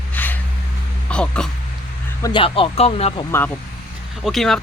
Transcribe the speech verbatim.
ออกกล้องมันอยากออกกล้องนะผมหมาผมโอเคครับ